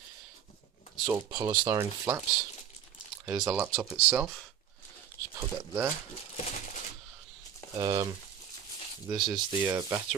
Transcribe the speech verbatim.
sort of polystyrene flaps. Here's the laptop itself. Just put that there. Um, this is the uh, battery.